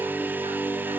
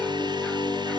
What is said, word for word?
(no speech)